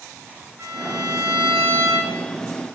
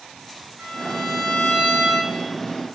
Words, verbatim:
(no speech)